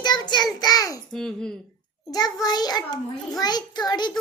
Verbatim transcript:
जब चलता है जब वही वही थोड़ी